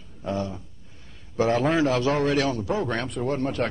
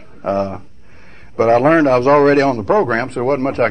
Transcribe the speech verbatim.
Uh, but I learned I was already on the program, so there wasn't much I